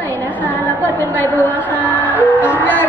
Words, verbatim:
ไหนนะคะแล้วกดเป็นใบบัวค่ะ